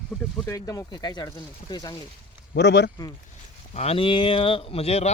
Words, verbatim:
फुटे फुटे एकदम ओके, काहीच अडचण नाही, फुटे चांगले बरोबर. आणि म्हणजे